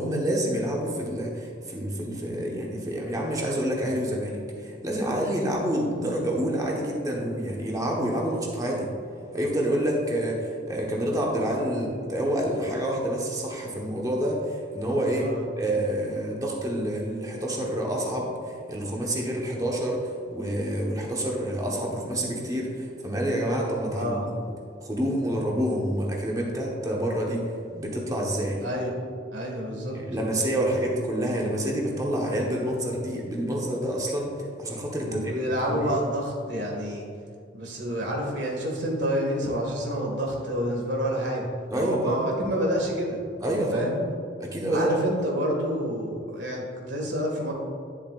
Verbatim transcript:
هم لازم يلعبوا في ال في في, في يعني في يعني عم مش عايز اقول لك اهلي وزمالك، لازم عادي يلعبوا درجه اولى عادي جدا، يعني يلعبوا يلعبوا ماتشات عادي. هيفضل يقول لك كان رضا عبد العال هو قال حاجه واحده بس صح في الموضوع ده، ان هو ايه ضغط ال حداشر اصعب، الخماسي غير ال حداشر، وال حداشر اصعب الخماسي بكتير. فما قال يا جماعه طب ما تعالوا خدوهم ودربوهم، والاكاديميه بتاعت بره دي بتطلع ازاي؟ ايوه ايوه بالظبط. لمسيه والحاجات دي كلها، اللمسيه دي بتطلع عيال بالمنظر دي بالمنظر ده اصلا عشان خاطر التدريب. بيلعبوا بقى الضغط يعني، بس عارف يعني شفت انت ايه سبعتاشر سنه والضغط بالنسبه له ولا حاجه. ايوه هو اكيد ما بداش كده. ايوه فاهم اكيد. عارف انت برضو يعني كنت لسه في